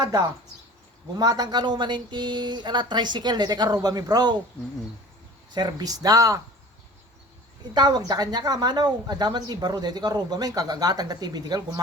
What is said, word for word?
Ada, bumatang ka naman yung ti, ala, tricycle, dito ka roba mi bro. Mm-hmm. Service da. Itawag da kanya ka, manaw, adaman ti baro, dito ka roba, may kagagatang na T V, di ka